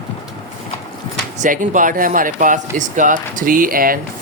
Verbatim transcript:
second part है हमारे पास इसका थ्री एन